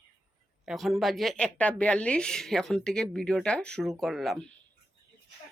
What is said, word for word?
এখন বাজে একটা বিয়াল্লিশ, এখন থেকে ভিডিওটা শুরু করলাম।